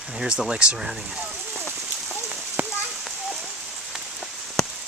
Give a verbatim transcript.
And here's the lake surrounding it.